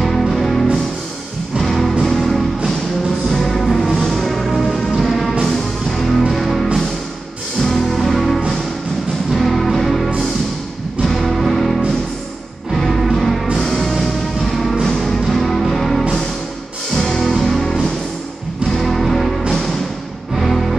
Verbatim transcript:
(no speech)